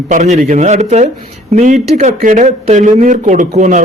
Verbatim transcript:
പറഞ്ഞിരിക്കുന്നത്. അടുത്ത് നീറ്റ് കക്കയുടെ തെളിനീർ കൊടുക്കൂ എന്നാണ്